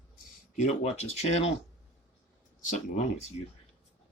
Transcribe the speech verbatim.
If you don't watch this channel, something wrong with you.